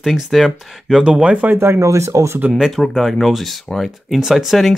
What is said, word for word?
things there. You have the Wi-Fi diagnosis, also the network diagnosis, right? Inside settings,